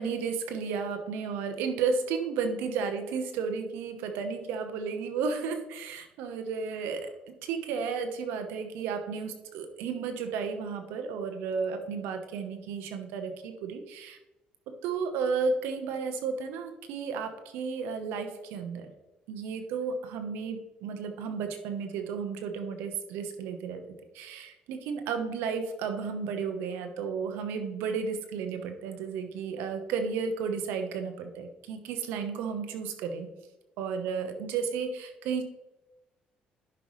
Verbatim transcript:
बड़ी रिस्क लिया आपने और इंटरेस्टिंग बनती जा रही थी स्टोरी कि पता नहीं क्या बोलेगी वो और ठीक है, अच्छी बात है कि आपने उस हिम्मत जुटाई वहाँ पर और अपनी बात कहने की क्षमता रखी पूरी। तो अ, कई बार ऐसा होता है ना कि आपकी अ, लाइफ के अंदर ये तो हमें मतलब हम बचपन में थे तो हम छोटे-मोटे स रिस्क लेते रहते थे। लेकिन अब लाइफ अब हम बड़े हो गए हैं तो हमें बड़े रिस्क लेने पड़ते हैं जैसे कि अ, करियर को डिसाइड करना पड़ता है कि किस लाइन को हम चूज़ करें। और अ, जैसे कई